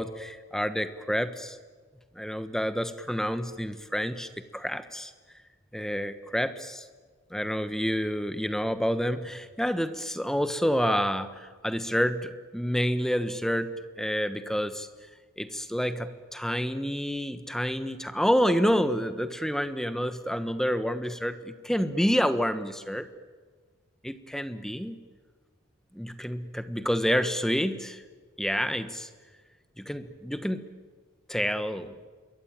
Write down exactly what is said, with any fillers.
are the crepes. I know that that's pronounced in French, the crepes. Uh, crepes. I don't know if you you know about them. Yeah, that's also a, a dessert, mainly a dessert, uh, because it's like a tiny, tiny. Ti- oh, you know, that's reminding me another another warm dessert. It can be a warm dessert. It can be. You can because they are sweet. Yeah, it's you can you can tell.